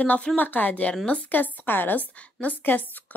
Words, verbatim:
في المقادير نص كاس قارص، نص كاس سكر،